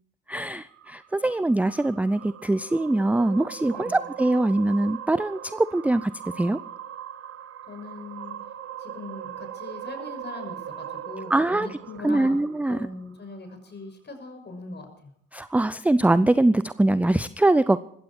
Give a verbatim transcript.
선생님은 야식을 만약에 드시면 혹시 혼자 드세요? 아니면은 다른 친구분들이랑 같이 드세요? 저는 지금 같이 살고 있는 사람이 있어 가지고 아 남자친구랑 그렇구나. 어 저녁에 같이 시켜서 먹는 것 같아요. 아 선생님 저 안 되겠는데 저 그냥 야식 시켜야 될 것